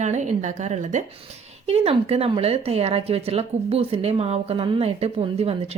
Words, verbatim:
ആണ് ഉണ്ടാക്കാറുള്ളത്. ഇനി നമുക്ക് നമ്മൾ തയ്യാറാക്കി വെച്ചിട്ടുള്ള കുബൂസിൻ്റെ മാവൊക്കെ നന്നായിട്ട് പൊന്തി വന്നിട്ടുണ്ട്.